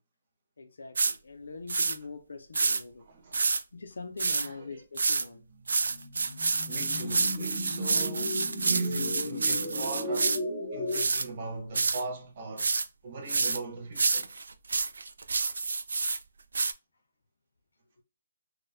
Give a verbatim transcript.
Exactly, and learning to be more present in the moment, which is something I'm always working on. Me too. It's so easy to get caught up in thinking about the past or worrying about the future.